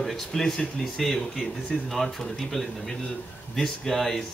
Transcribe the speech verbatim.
explicitly say, okay, this is not for the people in the middle, this guy is